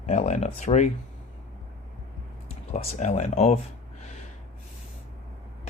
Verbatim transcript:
ln of three plus ln of